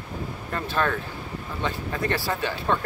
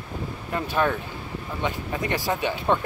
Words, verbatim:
I'm tired. I'm like, I think I said that already.